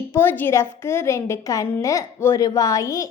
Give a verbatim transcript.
இப்போ ஜிராஃப்க்கு ரெண்டு கண்ணு, ஒரு வாய்,